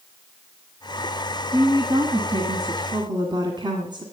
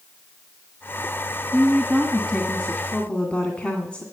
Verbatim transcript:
You need not have taken such trouble about accounts.